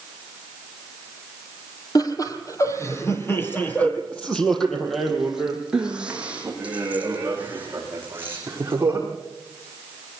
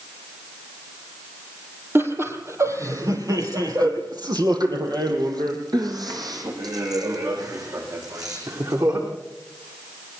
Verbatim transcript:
Just looking around, wondering. Yeah, I don't know if it's back that time. What?